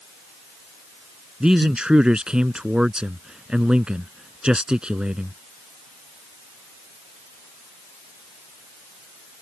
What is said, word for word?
These intruders came towards him and Lincoln, gesticulating.